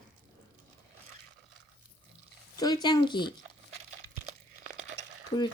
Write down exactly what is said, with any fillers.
쫄짱기,